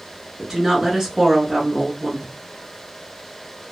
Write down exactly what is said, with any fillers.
But do not let us quarrel about an old woman.